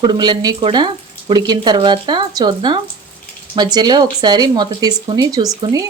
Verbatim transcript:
కుడుములన్నీ కూడా ఉడికిన తర్వాత చూద్దాం. మధ్యలో ఒకసారి మూత తీసుకుని చూసుకుని